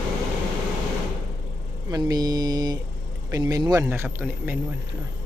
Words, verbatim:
มันมีเป็นเมนวลนะครับตัวนี้เมนวล